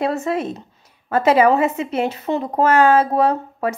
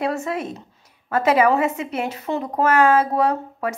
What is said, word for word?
Temos aí material, um recipiente fundo com água, pode